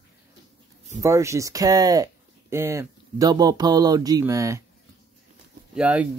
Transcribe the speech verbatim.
versus Cad and Double Polo G, man. Y'all